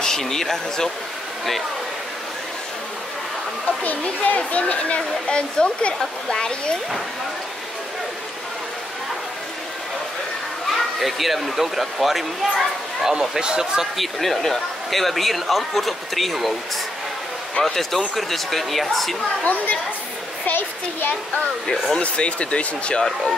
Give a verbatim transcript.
Chinier ergens op? Nee. Oké, okay, nu zijn we binnen in een, een donker aquarium. Kijk, hier hebben we een donker aquarium. Waar allemaal visjes op zat hier. Luna, Luna. Kijk, we hebben hier een antwoord op het regenwoud. Maar het is donker, dus je kunt het niet echt zien. honderdvijftig jaar oud. Nee, honderdvijftigduizend jaar oud.